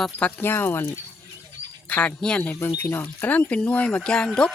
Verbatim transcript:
ฝักยาวอันขางเฮียนให้เบิ่งพี่น้องกำลังเป็นหน่วยหมักยางดก